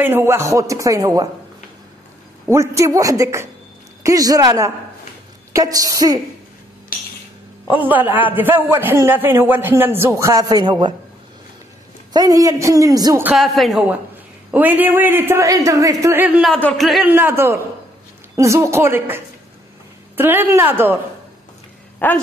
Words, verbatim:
فين هو خوتك فين هو ولدتي بوحدك كي جرانا كتشفي والله العظيم فهو الحنه فين هو الحنه مزوقه فين هو فين هي الحنه المزوقه فين هو ويلي ويلي طلعي للريف طلعي للناظور طلعي للناظور نزوقوا لك طلعي للناظور